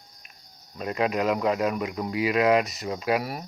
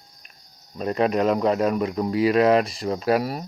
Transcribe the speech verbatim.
Mereka dalam keadaan bergembira disebabkan